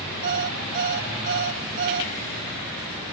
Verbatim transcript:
(no speech)